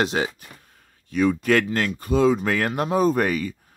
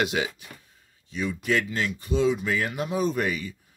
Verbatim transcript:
Is it? You didn't include me in the movie.